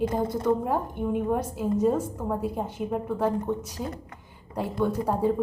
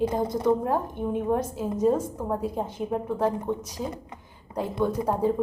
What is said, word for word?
এটা হচ্ছে তোমরা, ইউনিভার্স, এঞ্জেলস তোমাদেরকে আশীর্বাদ প্রদান করছে, তাই বলছে তাদের